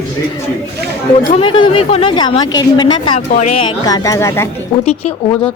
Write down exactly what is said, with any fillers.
প্রথমে তো তুমি কোনো জামা কিনবে না, তারপরে এক গাদা গাদা। ওদিকে ও যত